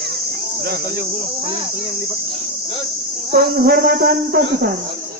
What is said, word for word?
Penghormatan pasukan.